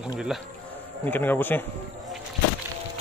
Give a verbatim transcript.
Alhamdulillah, ini kan gabusnya.